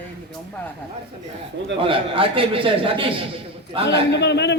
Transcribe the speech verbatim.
ரொம்ப அழகா. சதீஷ் வாங்க.